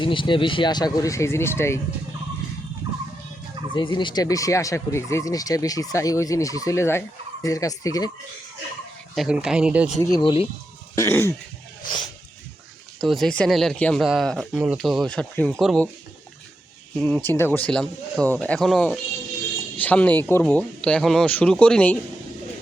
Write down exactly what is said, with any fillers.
জিনিস নিয়ে বেশি আশা করি সেই জিনিসটাই যে জিনিসটা বেশি আশা করি যে জিনিসটা বেশি চাই ওই জিনিসই চলে যায় নিজের কাছ থেকে। এখন কাহিনিটা হচ্ছে কি বলি, তো যেই চ্যানেলে আর কি আমরা মূলত শর্ট ফিল্ম করব চিন্তা করছিলাম, তো এখনও সামনেই করব, তো এখনও শুরু করি নেই।